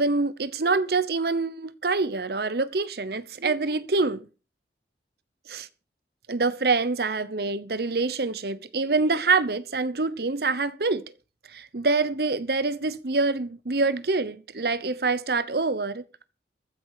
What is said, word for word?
And it's not just even career or location, it's everything. The friends I have made, the relationships, even the habits and routines I have built. There, they, there is this weird, weird guilt. Like if I start over,